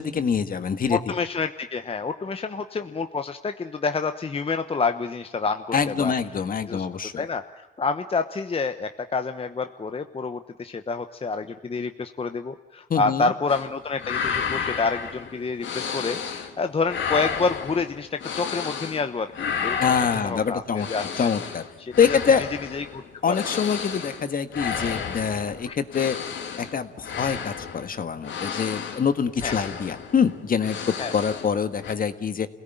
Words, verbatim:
দিকে নিয়ে যাবেন ধীরে, ধীরে। অটোমেশন এর দিকে হ্যাঁ, অটোমেশন হচ্ছে মূল প্রসেসটা কিন্তু দেখা যাচ্ছে হিউম্যান ও তো লাগবে জিনিসটা রান করতে একদম, বা একদম, একদম ইউজ করতে, অবশ্যই। তাই না? আমি চাচ্ছি যে একটা কাজ আমি একবার করে পরবর্তীতে সেটা হচ্ছে আরেকজনকে দিয়ে রিপ্লেস করে দেব। হু, আর হু। তারপর আমি নতুন একটা কিছু শিখব সেটা আরেকজনকে দিয়ে রিপ্লেস করে আ ধরেন কয়েকবার ঘুরে জিনিসটা একটা চক্রের মধ্যে নিয়ে আসবো আরকি। এরকম আ একটা চিন্তাভাবনা ব্যাপারটা আছে যে চমৎকার, আসলে চমৎকার। তো সেটা যাতে এক্ষেত্রে নিজে, নিজেই ঘুরতে পারে। অনেক সময় কিন্তু দেখা যায় কি যে দ্যা এক্ষেত্রে একটা ভয় কাজ করে সবার মধ্যে যে নতুন কিছু হ্যাঁ, আইডিয়া, হুম? জেনারেট কর হ্যাঁ। করার পরেও দেখা যায় কি যে